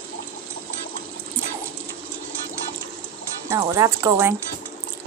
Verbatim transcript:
No, that's going.